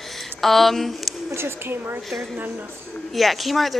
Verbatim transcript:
Um, Which is Kmart. There's not enough. Yeah, Kmart.